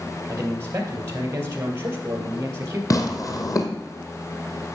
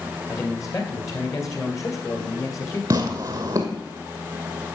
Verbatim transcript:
I didn't expect you to turn against your own church board when we execute them.